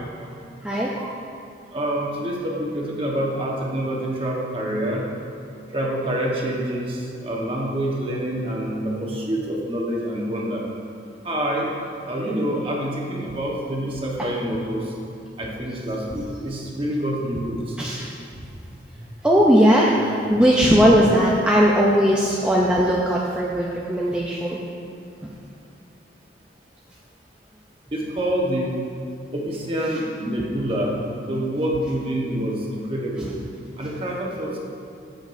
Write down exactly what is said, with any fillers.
Hi. Um, today's topic we're talking about how technology travel career, travel career changes, uh, language learning, and the pursuit of knowledge and wonder. I, uh, you know, I've been thinking about the new sci-fi novels I finished last week. It's really got me hooked. Oh, yeah? Which one was that? I'm always on the lookout for good recommendation. It's called the Opisian Nebula. The world building was incredible, and the character felt